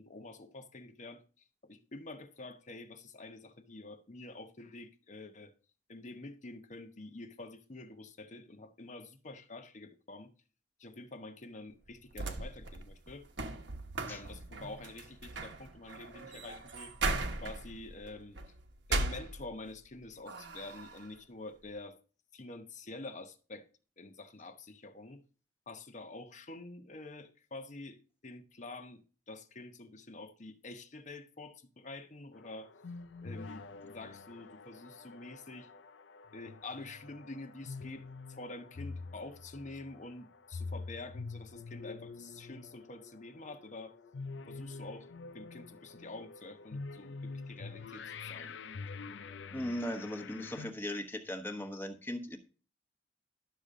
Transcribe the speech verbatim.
Omas, Opas kennengelernt, habe ich immer gefragt, hey, was ist eine Sache, die ihr mir auf dem Weg äh, im Leben mitgeben könnt, die ihr quasi früher gewusst hättet und habe immer super Ratschläge bekommen, die ich auf jeden Fall meinen Kindern richtig gerne weitergeben möchte. Ähm, das war auch ein richtig wichtiger Punkt in meinem Leben, den ich erreichen will, quasi ähm, der Mentor meines Kindes auch zu werden und nicht nur der finanzielle Aspekt in Sachen Absicherung. Hast du da auch schon äh, quasi den Plan, das Kind so ein bisschen auf die echte Welt vorzubereiten? Oder ähm, sagst du, du versuchst so mäßig äh, alle schlimmen Dinge, die es geht, vor deinem Kind aufzunehmen und zu verbergen, sodass das Kind einfach das schönste und tollste Leben hat? Oder versuchst du auch dem Kind so ein bisschen die Augen zu öffnen und so wirklich die Realität zu zeigen? Nein, also die müssen auf jeden Fall die Realität lernen, wenn man sein Kind